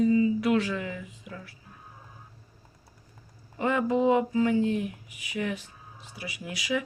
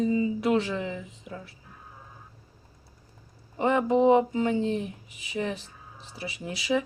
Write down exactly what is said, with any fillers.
Дуже страшно. Але було б мені ще страшніше,